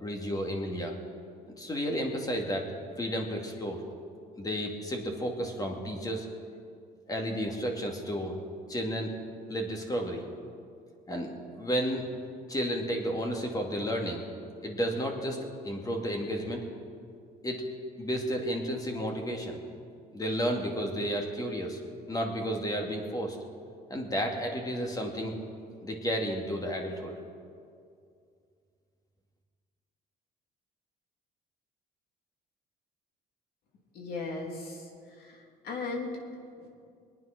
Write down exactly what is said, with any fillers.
Reggio Emilia. It's to really emphasize that freedom to explore. They shift the focus from teachers' L E D instructions to children-led discovery. And when children take the ownership of their learning, it does not just improve the engagement, it builds their intrinsic motivation. They learn because they are curious, not because they are being forced. And that attitude is something they carry into the adulthood. Yes. And